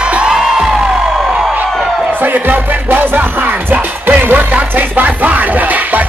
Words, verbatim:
So your girlfriend grows a Honda. We work out taste by Fonda. But